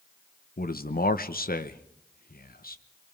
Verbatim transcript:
"What does the marshal say?" he asked.